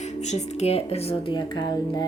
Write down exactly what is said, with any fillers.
wszystkie zodiakalne